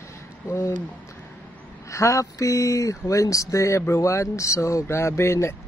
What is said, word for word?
Um, happy Wednesday everyone. So grabe na